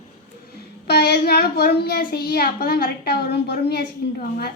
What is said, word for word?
இப்போ எதுனாலும் பொறுமையாக செய்ய, அப்போ தான் கரெக்டாக வரும், பொறுமையாக செய்யின்ட்டுவாங்க.